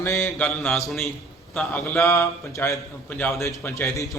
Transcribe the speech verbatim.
ਨੇ ਗੱਲ ਨਾ ਸੁਣੀ ਤਾਂ ਅਗਲਾ ਪੰਚਾਇਤ ਪੰਜਾਬ ਦੇ ਵਿੱਚ ਪੰਚਾਇਤੀ